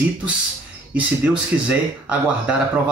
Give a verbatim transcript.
e, se Deus quiser, aguardar a aprovação